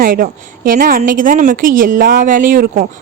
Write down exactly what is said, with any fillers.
ஆகிடும். ஏன்னா அன்றைக்கி தான் நமக்கு எல்லா வேலையும் இருக்கும்.